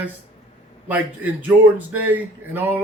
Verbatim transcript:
like in Jordan's day and all